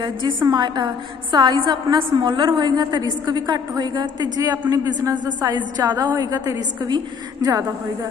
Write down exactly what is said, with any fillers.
जे size अपना smaller होएगा तो रिस्क भी घट होएगा, तो जे अपने बिजनेस का साइज़ ज़्यादा होएगा तो रिस्क भी ज़्यादा होएगा।